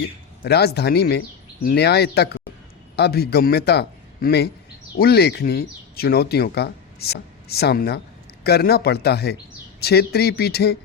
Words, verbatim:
राजधानी में न्याय तक अभिगम्यता में उल्लेखनीय चुनौतियों का सामना करना पड़ता है। क्षेत्रीय पीठें